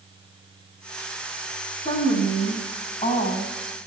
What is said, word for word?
Suddenly, all